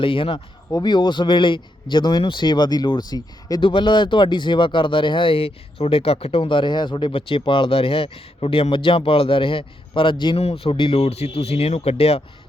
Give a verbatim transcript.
ਲਈ ਹੈ ਨਾ, ਉਹ ਵੀ ਉਸ ਵੇਲੇ ਜਦੋਂ ਇਹਨੂੰ ਸੇਵਾ ਦੀ ਲੋੜ ਸੀ। ਇਦੋਂ ਪਹਿਲਾਂ ਤੁਹਾਡੀ ਸੇਵਾ ਕਰਦਾ ਰਿਹਾ, ਇਹ ਤੁਹਾਡੇ ਕੱਖ ਢਾਉਂਦਾ ਰਿਹਾ, ਤੁਹਾਡੇ ਬੱਚੇ ਪਾਲਦਾ ਰਿਹਾ, ਤੁਹਾਡੀਆਂ ਮੱਝਾਂ ਪਾਲਦਾ ਰਿਹਾ, ਪਰ ਅੱਜ ਇਹਨੂੰ ਤੁਹਾਡੀ ਲੋੜ ਸੀ, ਤੁਸੀਂ ਨੇ ਇਹਨੂੰ ਕੱਢਿਆ।